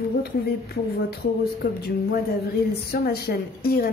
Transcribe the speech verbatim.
Vous retrouvez pour votre horoscope du mois d'avril sur ma chaîne Irène